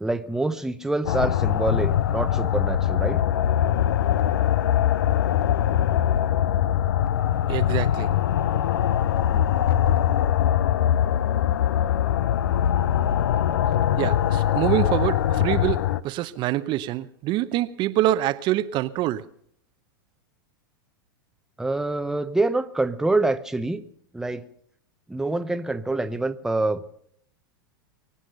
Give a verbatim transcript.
Like most rituals are symbolic, not supernatural, right? Exactly. Yeah. s- Moving forward, free will versus manipulation. Do you think people are actually controlled? Uh, they are not controlled actually. Like no one can control anyone per